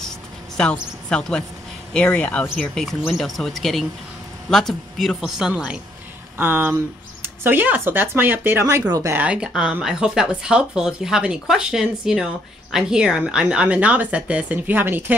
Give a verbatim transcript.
south southwest area out here facing window, so it's getting lots of beautiful sunlight. Um, so yeah, so that's my update on my grow bag. Um, I hope that was helpful. If you have any questions, you know, I'm here. I'm I'm I'm a novice at this, and if you have any tips.